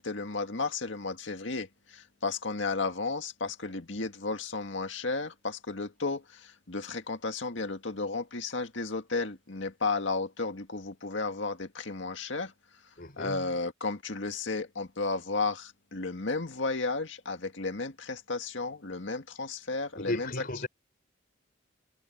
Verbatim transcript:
C'est le mois de mars et le mois de février. Parce qu'on est à l'avance, parce que les billets de vol sont moins chers, parce que le taux de fréquentation, bien le taux de remplissage des hôtels n'est pas à la hauteur, du coup vous pouvez avoir des prix moins chers. Mmh. Euh, comme tu le sais, on peut avoir le même voyage avec les mêmes prestations, le même transfert, les mêmes activités.